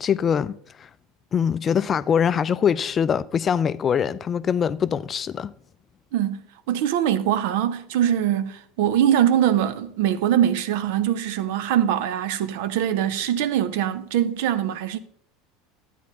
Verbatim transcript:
这个，嗯，我觉得法国人还是会吃的，不像美国人，他们根本不懂吃的。嗯，我听说美国好像就是我印象中的美美国的美食，好像就是什么汉堡呀、薯条之类的，是真的有这样真这样的吗？还是